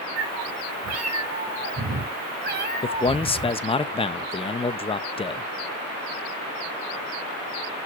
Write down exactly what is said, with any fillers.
With one spasmodic bound, the animal dropped dead.